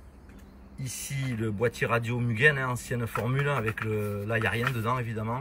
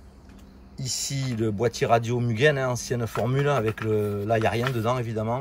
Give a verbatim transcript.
Ici, le boîtier radio Mugen, hein, ancienne formule, avec le... là, il n'y a rien dedans, évidemment.